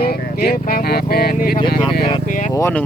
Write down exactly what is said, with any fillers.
เก็บบางบัวทองนี่ครับโอ้หนึ่ง